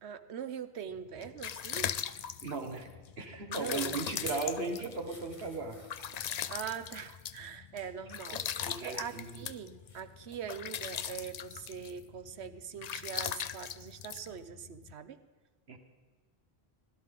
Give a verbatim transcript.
Ah, no Rio tem inverno assim? Não, tá dando vinte graus e a gente já tá botando casaco. Ah, tá. É normal. É, aqui, aqui ainda é, você consegue sentir as quatro estações, assim, sabe?